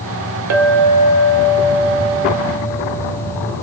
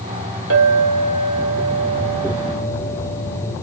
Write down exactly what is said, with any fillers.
(no speech)